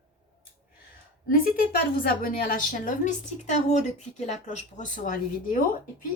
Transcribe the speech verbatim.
N'hésitez pas à vous abonner à la chaîne Love Mystic Tarot, de cliquer la cloche pour recevoir les vidéos. Et puis,